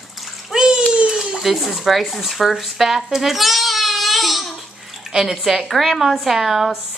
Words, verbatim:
Whee! This is Bryson's first bath in its pink, and it's at Grandma's house.